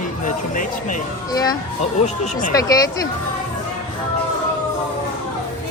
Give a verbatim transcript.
Med tomatsmag. Ja. Og ostesmag. Spaghetti.